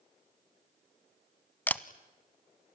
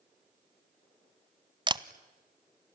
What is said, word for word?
(no speech)